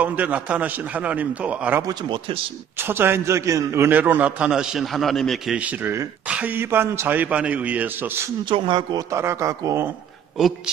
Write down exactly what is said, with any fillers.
가운데 나타나신 하나님도 알아보지 못했습니다. 초자연적인 은혜로 나타나신 하나님의 계시를 타이반 자의반에 의해서 순종하고 따라가고 억지